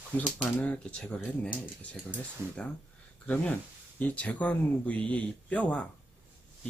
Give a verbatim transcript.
금속판을 이렇게 제거를 했네. 이렇게 제거를 했습니다. 그러면 이 제거한 부위의 이 뼈와